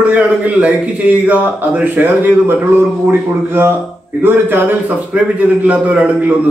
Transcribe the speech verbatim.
ണെങ്കിൽ like ചെയ്യുക, അത് share ചെയ്ത് മറ്റുള്ളവർക്ക് കൂടി കൊടുക്കുക. ഇതുവരെ ചാനൽ സബ്സ്ക്രൈബ് ചെയ്തിട്ടില്ലാത്തവരാണെങ്കിൽ ഒന്ന്